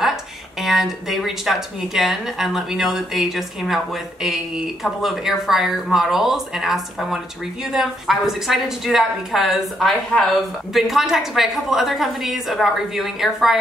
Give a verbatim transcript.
that. And they reached out to me again and let me know that they just came out with a couple of air fryer models and asked if I wanted to review them. I was excited to do that because I have been contacted by a couple other companies about reviewing air fryers.